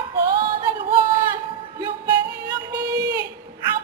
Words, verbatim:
(no speech)